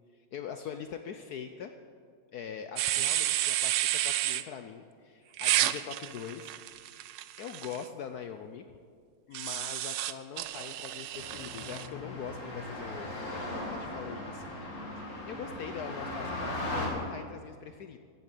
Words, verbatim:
Eu, a sua lista é perfeita. É, acho que realmente a Pachuca é top um pra mim. A Diva é top dois. Eu gosto da Naomi, mas acho que ela não tá entre as minhas preferidas. Acho que eu não gosto muito dessa de hoje. Eu falei isso. Eu gostei dela no passado, mas não tá entre as minhas preferidas.